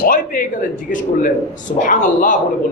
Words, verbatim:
ভয় পেয়ে গেলেন, জিজ্ঞেস করলেন সুবহানাল্লাহ বলে